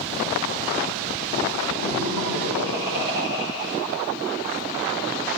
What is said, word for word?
(no speech)